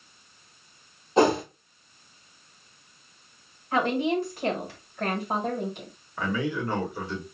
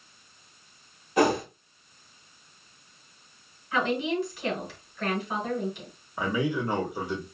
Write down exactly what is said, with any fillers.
How Indians Killed Grandfather Lincoln. I made a note of the